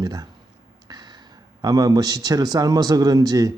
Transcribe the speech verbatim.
아마 뭐 시체를 삶아서 그런지